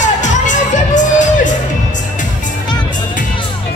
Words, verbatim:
(no speech)